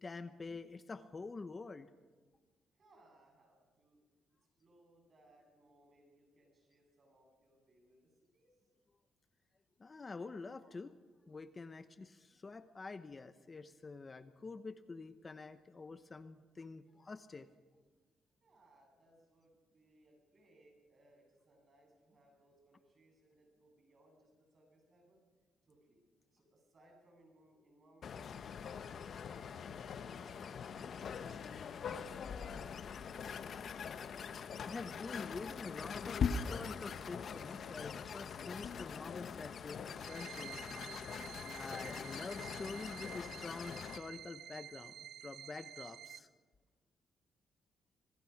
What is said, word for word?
Tempe, it's a whole world. Yeah, I have to explore that more. Maybe you can share some of your favorite recipes. Ah, I would love to. We can actually swap ideas. It's a good way to reconnect over something positive. Yeah, that's would be a great. Uh, it's a nice to have those conversations that go beyond just the surface level. Totally. So aside from env- environmental sustainability, what else inspires you creatively? I have been reading a lot about historical fictions. I just finished a novel set during French Revolution. I love stories with strong historical background dro- backdrops.